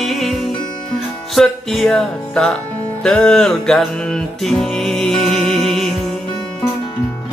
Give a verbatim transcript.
setia tak terganti.